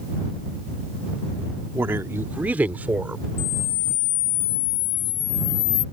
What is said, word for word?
What are you grieving for?